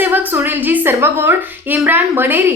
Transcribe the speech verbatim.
Sevak Sunilji Sarvagod, Imran Maneri